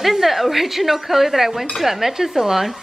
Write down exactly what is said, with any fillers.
Then the original color that I went to at Metro Salon.